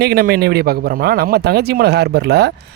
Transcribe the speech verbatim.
இன்றைக்கி நம்ம என்ன வீடியோ பார்க்க போகிறோம்னா நம்ம தங்கச்சிமலை ஹார்பரில்